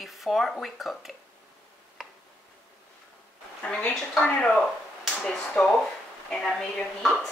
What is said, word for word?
before we cook it. I'm going to turn it off the stove in a medium heat.